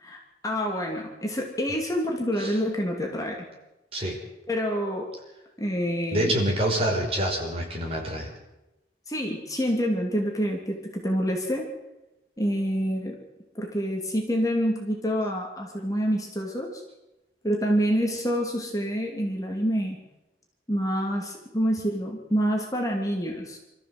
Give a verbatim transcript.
Ah, bueno, eso, eso en particular es lo que no te atrae. Sí. Pero De hecho, me eh, causa rechazo, no es que no me atrae. sí, sí entiendo, entiendo que, que- que te moleste, eh, porque sí tienden un poquito a, a ser muy amistosos, pero también eso sucede en el anime más, ¿cómo decirlo? Más para niños.